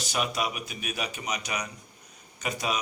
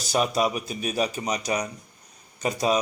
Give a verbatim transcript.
പശ്ചാത്താപത്തിൻ്റെ ഇതാക്കി മാറ്റാൻ കർത്താവ്